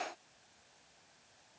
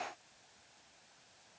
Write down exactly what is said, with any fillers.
(no speech)